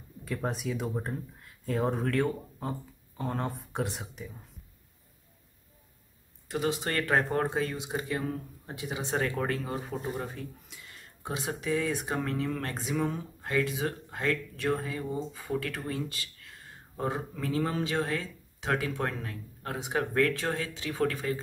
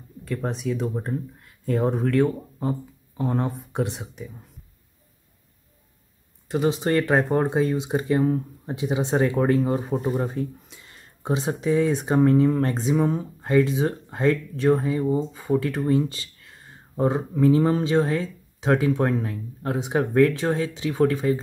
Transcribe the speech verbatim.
के पास ये दो बटन है और वीडियो आप ऑन ऑफ कर सकते हो। तो दोस्तों ये ट्राइपॉड का यूज़ करके हम अच्छी तरह से रिकॉर्डिंग और फोटोग्राफी कर सकते हैं। इसका मिनिमम मैक्सिमम हाइट जो हाइट जो है वो बयालीस इंच और मिनिमम जो है तेरह पॉइंट नौ और इसका वेट जो है तीन सौ पैंतालीस